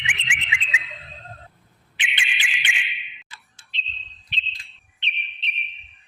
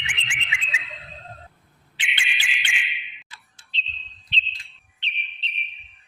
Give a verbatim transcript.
(no speech)